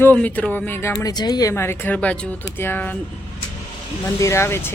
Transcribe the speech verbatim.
જો મિત્રો અમે ગામડે જઈએ મારે ઘર બાજુ તો ત્યાં મંદિર આવે છે